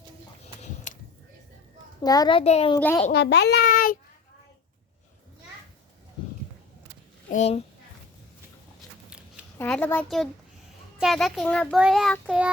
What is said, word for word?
Naro din ang lahi nga balay. And nalo ba yun? Tsada ki nga boya kaya